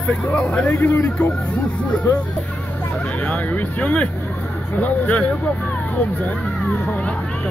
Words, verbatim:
Fick nog wel, in één keer door die kop. Ja, gewicht jongen. Maar dat is ook wel krom zijn.